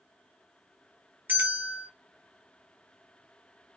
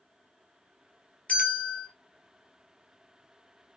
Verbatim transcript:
(no speech)